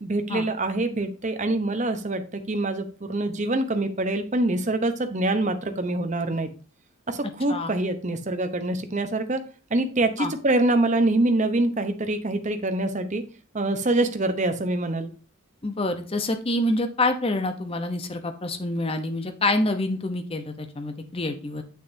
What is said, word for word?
भेटलेलं हां. आहे, भेटतंय आणि मला असं वाटतं, की माझं पूर्ण जीवन कमी पडेल, पण निसर्गाचं ज्ञान मात्र कमी होणार नाहीत. असं खूप अच्छा. काही आहेत निसर्गाकडनं शिकण्यासारखं आणि त्याचीच हां. प्रेरणा मला नेहमी नवीन काहीतरी, काहीतरी करण्यासाठी अ, सजेस्ट करते असं मी म्हणेल. बरं. जसं की म्हणजे काय प्रेरणा तुम्हाला निसर्गापासून मिळाली? म्हणजे काय नवीन तुम्ही केलं त्याच्यामध्ये क्रिएटिव्ह?